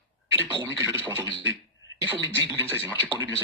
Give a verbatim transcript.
Tu es promis que je vais te sponsoriser. Il faut me dire d'où viennent ces images. Tu connais bien